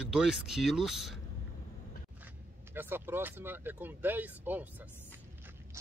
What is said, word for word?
dois quilos. Essa próxima é com dez onças.